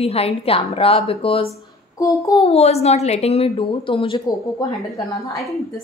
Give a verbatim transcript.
behind camera because Coco was not letting me do, तो मुझे Coco को handle करना था. I think this